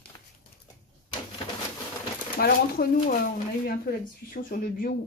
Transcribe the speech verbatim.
Bon, alors entre nous, euh, on a eu un peu la discussion sur le bio